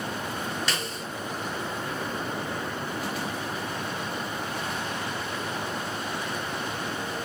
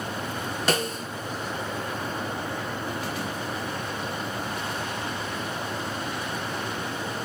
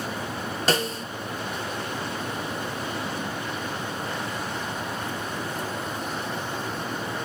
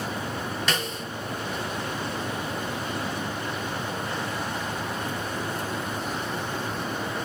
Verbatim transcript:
(no speech)